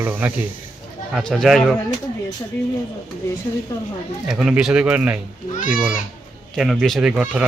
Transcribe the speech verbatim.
হলো নাকি? আচ্ছা যাই হোক, এখনো বিয়ে শাদী করেন নাই? কি বলেন, কেন বিয়ে শাদী ঘর